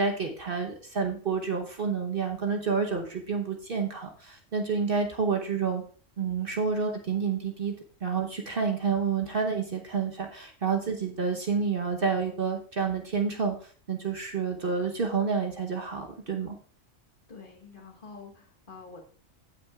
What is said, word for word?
在给他散播这种负能量，可能久而久之并不健康。那就应该透过这种嗯生活中的点点滴滴，然后去看一看，问问他的一些看法，然后自己的心里，然后再有一个这样的天秤，那就是左右的去衡量一下就好了，对吗？对，然后呃，我